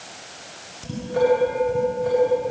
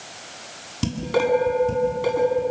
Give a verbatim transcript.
(no speech)